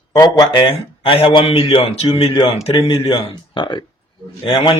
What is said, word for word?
ọkwa eh ahịa one million two million three million eh nwanne